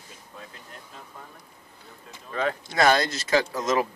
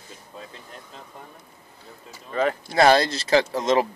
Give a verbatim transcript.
Ready? No, they just cut a little